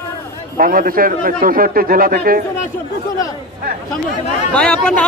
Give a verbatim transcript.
বাংলাদেশের চৌষট্টি জেলা থেকে।